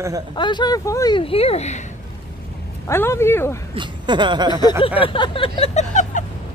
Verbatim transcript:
I was trying to follow you here. I love you.